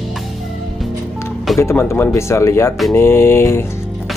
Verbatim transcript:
Oke teman-teman, bisa lihat ini